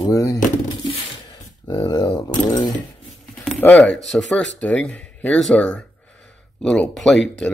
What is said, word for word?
Way, that out of the way. All right, so first thing, here's our little plate that